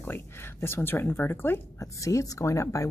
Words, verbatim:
This one's written vertically. Let's see, it's going up by